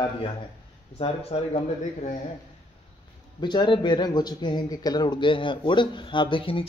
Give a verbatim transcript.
दिया है। सारे सारे गमले देख रहे हैं, बेचारे बेरंग हो चुके हैं, इनके कलर उड़ गए हैं। उड़ आप देखिए नीचे